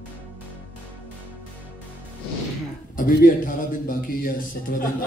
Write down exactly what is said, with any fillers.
अभी भी अठारह दिन बाकी है या सत्रह दिन